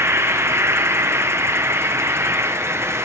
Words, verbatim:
(no speech)